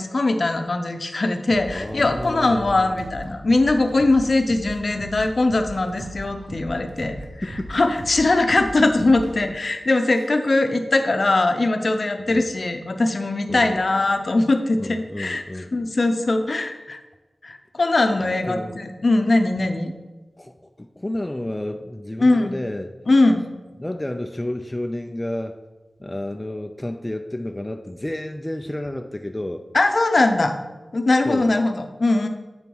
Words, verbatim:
すかみたいな感じで聞かれて、いや、コナンは、みたいな。みんなここ今聖地巡礼で大混雑なんですよって言われて、あ、知らなかったと思って。でもせっかく行ったから、今ちょうどやってるし、私も見たいなと思ってて。そうそう。コナンの映画って、うん、何何ココナンは自分もね、うん。なんであの少、少年があの探偵やってるのかなって全然知らなかったけど、あ、そうなんだ。なるほど、なるほど。うんうん。